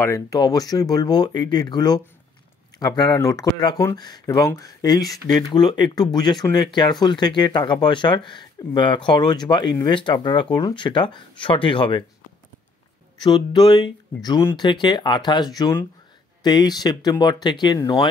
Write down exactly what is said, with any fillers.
পারেন। তো অবশ্যই বলবো এই ডেটগুলো আপনারা নোট করে রাখুন এবং এই ডেটগুলো একটু বুঝে শুনে কেয়ারফুল থেকে টাকা পয়সার খরচ বা ইনভেস্ট আপনারা করুন, সেটা সঠিক হবে। চোদ্দোই জুন থেকে আঠাশ জুন, তেইশ সেপ্টেম্বর থেকে নয়